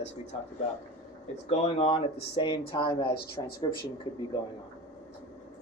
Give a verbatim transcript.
As we talked about, it's going on at the same time as transcription could be going on.